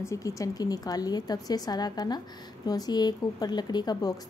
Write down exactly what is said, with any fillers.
से किचन की निकाल ली है। तब से सारा का ना जो सी एक ऊपर लकड़ी का बॉक्स